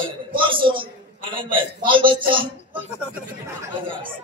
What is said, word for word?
बाल बच्चा